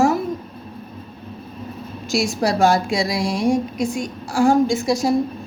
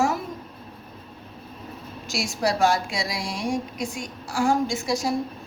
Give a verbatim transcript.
हम चीज़ पर बात कर रहे हैं, किसी अहम डिस्कशन